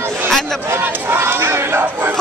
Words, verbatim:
And the